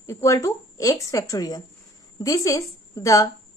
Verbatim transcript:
equal to x factorial. This is the